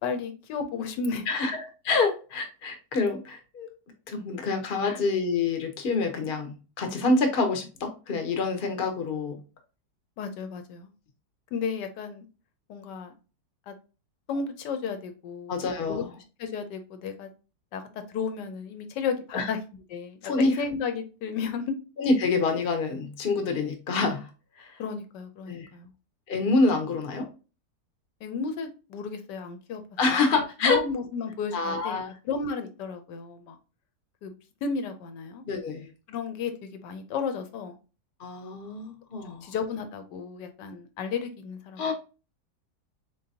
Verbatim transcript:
빨리 키워보고 싶네요. 그럼 좀 그냥 '강아지를 키우면 그냥 같이 산책하고 싶다.' 그냥 이런 생각으로 맞아요, 맞아요. 근데 약간 뭔가 아 똥도 치워 줘야 되고 목욕도 맞아요. 시켜 줘야 되고 내가 나갔다 들어오면은 이미 체력이 바닥인데 약간 이 손이 생각이 들면 손이 되게 많이 가는 친구들이니까. 그러니까요, 네. 그러니까요. 앵무는 안 그러나요? 앵무새 모르겠어요. 안 키워 봐서. 그냥 귀여운 모습만 보여주는데 아. 아 그런 말은 있더라고요. 막 그 비듬이라고 하나요? 네네. 그런 게 되게 많이 떨어져서 아. 좀 지저분하다고 약간 알레르기 있는 사람